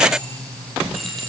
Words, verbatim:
(no speech)